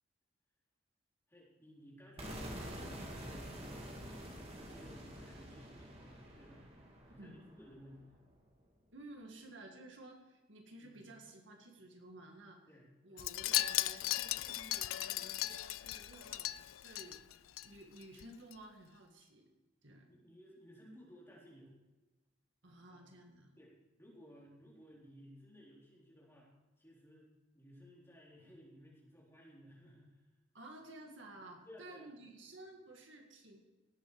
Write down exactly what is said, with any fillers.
嘿，你你刚才说的这个确实是很具体的，对吧？这个是个人问题。嗯，是的，就是说你平时比较喜欢踢足球，完了，对我我也觉得这个事情来源于非常的热闹，对女女生多吗？很好奇，这样女女女生不多，但是有。啊，这样的，对，如果如果你真的有兴趣的话，其实女生在里面挺受欢迎的。啊，这样子啊，对啊，对啊。但女生不是挺